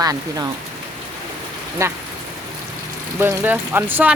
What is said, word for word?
บ้านพี่น้องนะเบิ่งเด้ออ่อนซ่อน